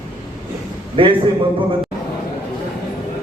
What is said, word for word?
தேசிய முற்போக்கு